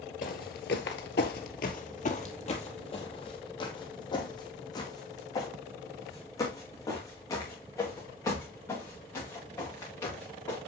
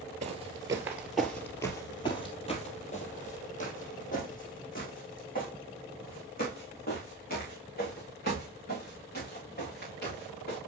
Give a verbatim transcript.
(no speech)